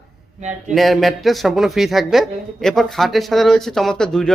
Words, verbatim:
Mattress সম্পূর্ণ free থাকবে। এরপর খাটের সাথে রয়েছে চমৎকার দুই